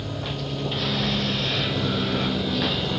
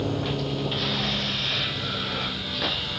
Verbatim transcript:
(no speech)